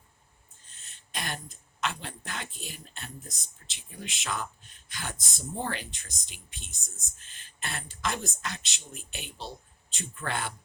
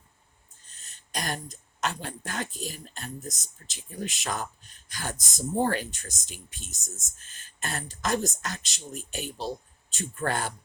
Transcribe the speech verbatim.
And I went back in, and this particular shop had some more interesting pieces, and I was actually able to grab